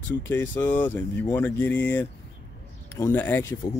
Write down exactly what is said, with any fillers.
two K subs, and if you want to get in on the action for who